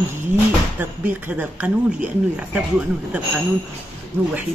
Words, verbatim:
لتطبيق هذا القانون، لأنه يعتبروا أنه هذا القانون هو وحيد